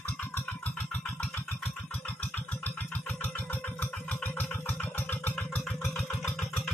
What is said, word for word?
(no speech)